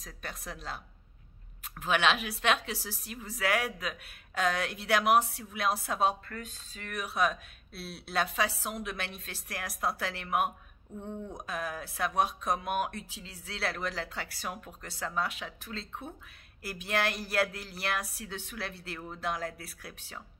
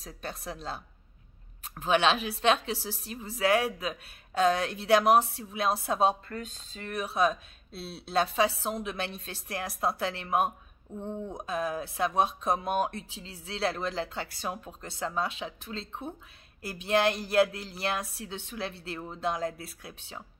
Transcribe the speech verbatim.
cette personne-là. Voilà, j'espère que ceci vous aide. Euh, évidemment, si vous voulez en savoir plus sur euh, la façon de manifester instantanément ou euh, savoir comment utiliser la loi de l'attraction pour que ça marche à tous les coups, eh bien, il y a des liens ci-dessous la vidéo dans la description.